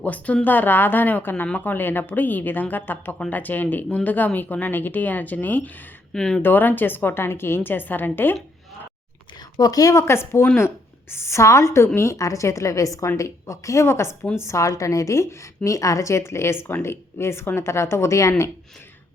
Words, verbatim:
వస్తుందా రాదా అనే ఒక నమ్మకం లేనప్పుడు ఈ విధంగా తప్పకుండా చేయండి. ముందుగా మీకున్న నెగిటివ్ ఎనర్జీని దూరం చేసుకోవటానికి ఏం చేస్తారంటే ఒకే ఒక స్పూన్ సాల్ట్ మీ అరచేతిలో వేసుకోండి. ఒకే ఒక స్పూన్ సాల్ట్ అనేది మీ అరచేతిలో వేసుకోండి. వేసుకున్న తర్వాత ఉదయాన్నే